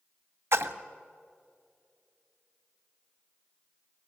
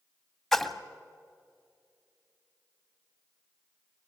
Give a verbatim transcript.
(no speech)